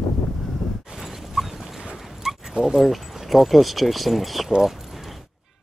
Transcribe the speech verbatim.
Oh, there's Coco's chasing the squirrel.